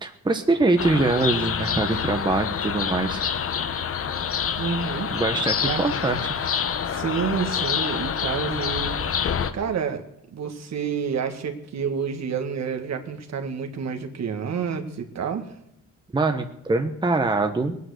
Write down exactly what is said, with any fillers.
Para esse direito já, de mercado de trabalho e tudo mais. Uhum. Bastante importante. Sim, sim, e tal. E, cara, você acha que hoje as mulheres já conquistaram muito mais do que antes e tal? Mano, comparado.